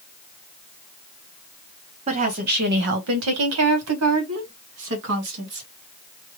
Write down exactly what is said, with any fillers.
"But hasn't she any help in taking care of the garden?" said Constance.